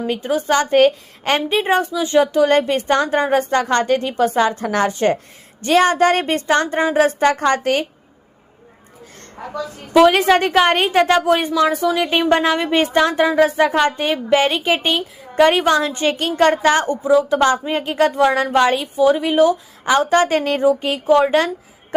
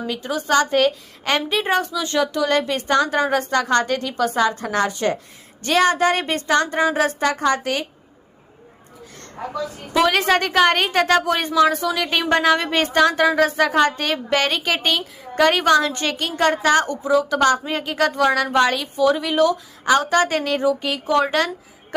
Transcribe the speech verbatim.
મિત્રો સાથે એમટી ડ્રગ્સનો જથ્થો લઈ ભેસ્તાન ત્રણ રસ્તા ખાતેથી પસાર થનાર છે, જે આધારે ભેસ્તાન ત્રણ રસ્તા ખાતે પોલીસ અધિકારી તથા પોલીસ માણસોની ટીમ બનાવી ભેસ્તાન ત્રણ રસ્તા ખાતે બેરિકેટિંગ કરી વાહન ચેકિંગ કરતા ઉપરોક્ત બાતમી હકીકત વર્ણનવાળી ફોર વ્હીલો આવતા તેને રોકી કોર્ડન